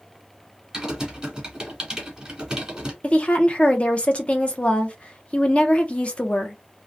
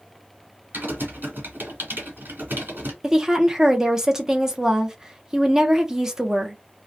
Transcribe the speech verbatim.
If he hadn't heard there was such a thing as love, he would never have used the word.